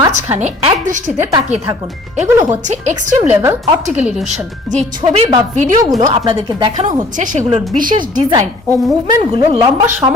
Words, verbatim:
মাঝখানে এক দৃষ্টিতে তাকিয়ে থাকুন। এগুলো হচ্ছে এক্সট্রিম লেভেল অপটিক্যাল ইলিউশন। যে ছবি বা ভিডিওগুলো আপনাদেরকে দেখানো হচ্ছে সেগুলোর বিশেষ ডিজাইন ও মুভমেন্ট গুলো লম্বা